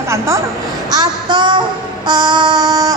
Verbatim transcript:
kantor atau uh,